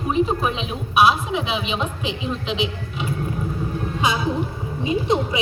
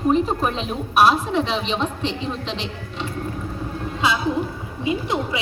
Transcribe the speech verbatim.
ಕುಳಿತುಕೊಳ್ಳಲು ಆಸನದ ವ್ಯವಸ್ಥೆ ಇರುತ್ತದೆ ಹಾಗೂ ನಿಂತು